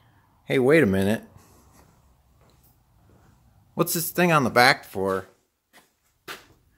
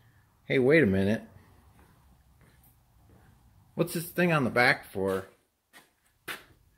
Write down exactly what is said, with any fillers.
Hey, wait a minute. What's this thing on the back for?